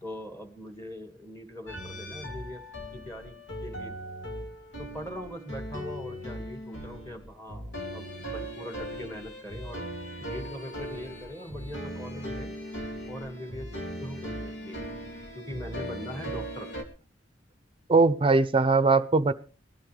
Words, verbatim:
तो अब मुझे नीट का पेपर देना है एमबीबीएस की तैयारी के लिए। तो पढ़ रहा हूँ, बस बैठा हुआ, और क्या यही सोच रहा हूँ कि अब हाँ अब भाई पूरा डट के मेहनत करें और नीट का पेपर क्लियर करें और बढ़िया सा कॉलेज में और एमबीबीएस शुरू कर सकती है, क्योंकि मैंने बनना है डॉक्टर। ओ भाई साहब, आपको